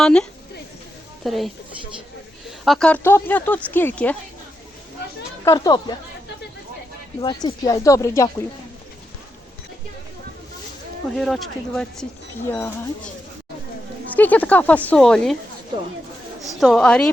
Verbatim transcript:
Ане? тридцять. А картопля тут скільки? Картопля? двадцять п'ять. Добре, дякую. Огірочки двадцять п'ять. Скільки така фасолі? сто. сто. А